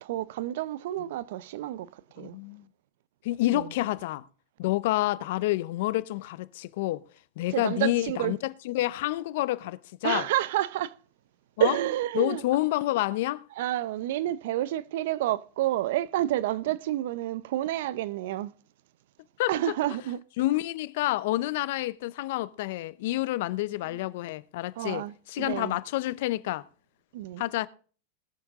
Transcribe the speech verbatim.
더 감정 소모가 더 심한 것 같아요. 이렇게 하자. 너가 나를 영어를 좀 가르치고 내가 네 남자친구를... 남자친구의 한국어를 가르치자. 어? 너무 좋은 방법 아니야? 아, 언니는 배우실 필요가 없고 일단 제 남자친구는 보내야겠네요. 줌이니까 어느 나라에 있든 상관없다 해. 이유를 만들지 말려고 해. 알았지? 아, 시간 네. 다 맞춰줄 테니까 네. 하자.